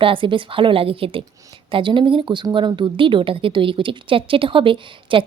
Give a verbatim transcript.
ভাবটা আসে, বেশ ভালো লাগে খেতে। তার জন্য আমি এখানে কুসুম গরম দুধ দিয়ে ডোটাকে তৈরি করছি। একটু চ্যাটচ্যাটে হবে, চ্যাট